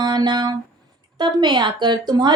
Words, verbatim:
आना, तब मैं आकर तुम्हारे